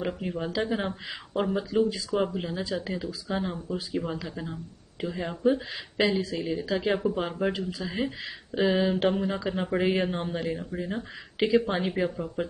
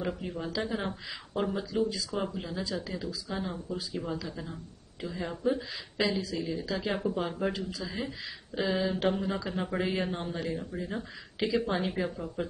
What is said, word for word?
और अपनी वालदा का नाम, और मतलूब जिसको आप बुलाना चाहते हैं तो उसका नाम और उसकी वालदा का नाम जो है आप पहले से ही ले लें, ताकि आपको बार बार जो सा है दम ना करना पड़े या नाम ना लेना पड़े ना। ठीक है, पानी भी आप प्रॉपर